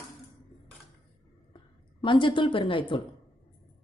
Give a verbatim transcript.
மஞ்சத்தூள், பெருங்காயத்தூள்.